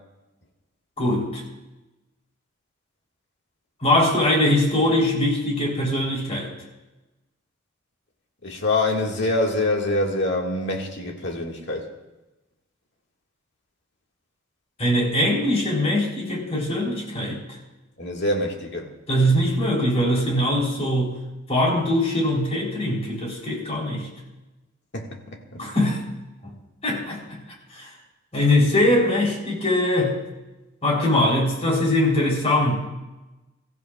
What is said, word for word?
Gut. Warst du eine historisch wichtige Persönlichkeit? Ich war eine sehr, sehr, sehr, sehr mächtige Persönlichkeit. Eine englische mächtige Persönlichkeit? Eine sehr mächtige. Das ist nicht möglich, weil das sind alles so Warmduscher und Teetrinker. Das geht gar nicht. Eine sehr mächtige, warte mal, jetzt, das ist interessant.